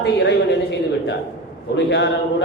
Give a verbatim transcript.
இறைவன் என்ன செய்து விட்டார்? தொழுகையாளர் கூட